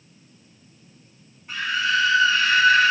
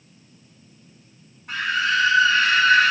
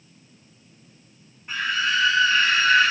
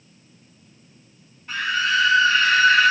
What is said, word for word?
(no speech)